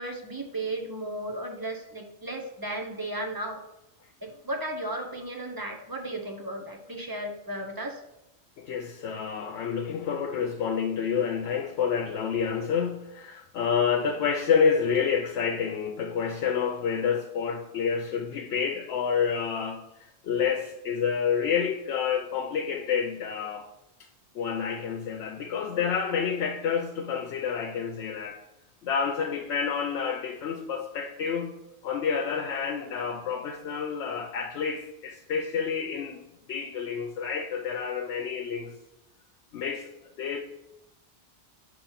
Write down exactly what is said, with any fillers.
be paid more or less, like less than they are now? Like, what are your opinion on that? What do you think about that? Please share uh, with us. Yes, uh, I'm looking forward to responding to you, and thanks for that lovely answer. Uh, the question is really exciting. The question of whether sport players should be paid or uh, less is a really uh, complicated uh, one. I can say that because there are many factors to consider. I can say that the answer depend on uh, different perspective. On the other hand, uh, professional uh, athletes, especially in big leagues, right? There are many leagues makes they